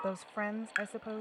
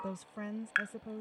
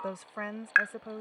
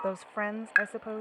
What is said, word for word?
Those friends, I suppose.